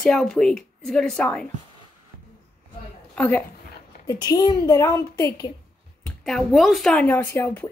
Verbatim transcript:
See how Puig is going to sign. Okay. The team that I'm thinking that will sign Yasiel Puig